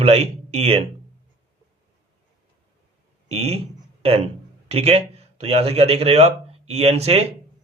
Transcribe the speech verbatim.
Apply E N E N, ठीक है। तो यहां से क्या देख रहे हो आप, ई एन से